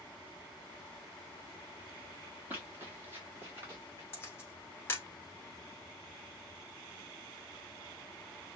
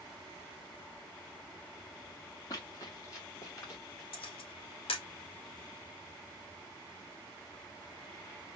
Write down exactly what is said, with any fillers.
(no speech)